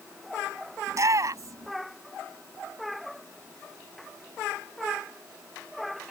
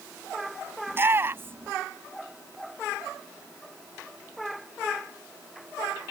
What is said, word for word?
(no speech)